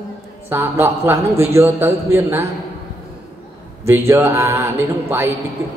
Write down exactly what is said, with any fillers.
sao đọt là nó vì giờ tới miền ná vì giờ à đi không bay